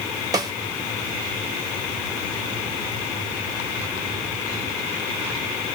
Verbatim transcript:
(no speech)